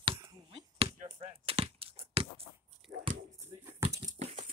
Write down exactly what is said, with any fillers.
Who, me? Your friends.